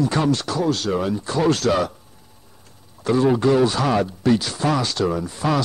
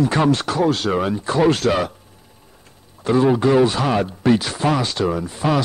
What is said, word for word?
comes closer and closer. The little girl's heart beats faster and faster.